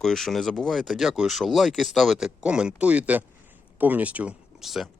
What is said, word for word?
Дякую, що не забуваєте. Дякую, що лайки ставите, коментуєте. Повністю все.